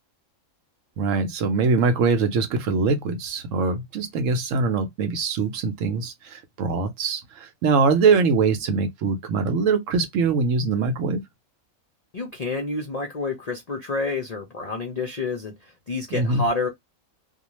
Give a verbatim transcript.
Right. So maybe microwaves are just good for liquids or just, I guess, I don't know, maybe soups and things, broths. Now, are there any ways to make food come out a little crispier when using the microwave? You can use microwave crisper trays or browning dishes, and these get Hmm. hotter